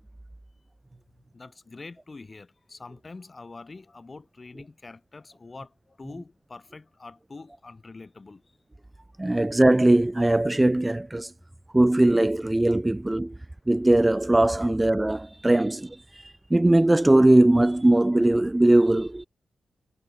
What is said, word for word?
That's great to hear. Sometimes I worry about reading characters who are too perfect or too unrelatable. Exactly, I appreciate characters who feel like real people with their uh, flaws and their uh, triumphs. It makes the story much more belie- believable.